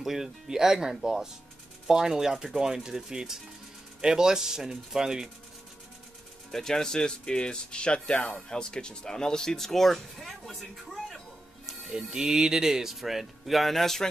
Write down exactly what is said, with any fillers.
completed the Eggman boss. Finally, after going to defeat Iblis, and finally the Genesis is shut down, Hell's Kitchen style. Now let's see the score. That was incredible. Indeed it is, friend. We got an S rank.